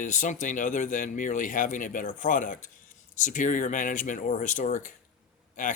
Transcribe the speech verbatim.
is something other than merely having a better product. Superior management or historic